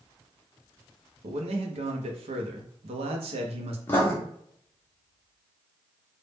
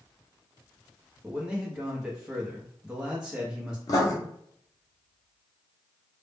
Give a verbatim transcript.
But when they had gone a bit further, the lad said he must